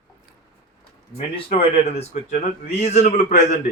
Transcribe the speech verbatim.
Mini stove item తీసుకొచ్చాను, reasonable price అండి.